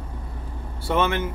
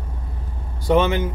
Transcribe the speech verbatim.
So I'm in